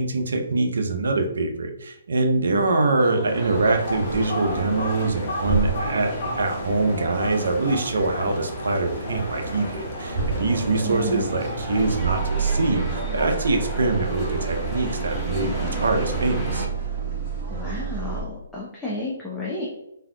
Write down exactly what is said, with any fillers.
Painting technique is another favorite, and there are interactive visual demos and one at, at home guides that really show how to splatter paint like he did. These resources let kids not just see, but actually experiment with the techniques that made the artist famous. Wow. Okay, great.